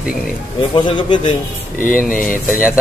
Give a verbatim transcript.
Ini. Ini fosil kepiting. Ini ternyata